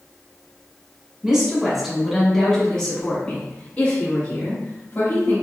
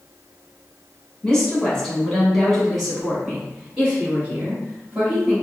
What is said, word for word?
Mister Weston would undoubtedly support me, if he were here, for he thinks